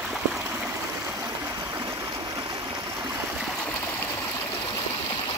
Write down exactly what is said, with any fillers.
(no speech)